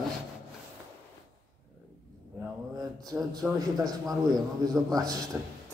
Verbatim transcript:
Ja mówię, co, co on się tak smaruje? Mówię, zobaczysz.